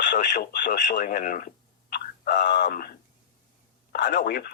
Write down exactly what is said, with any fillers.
social, socialing and, um, I know we've,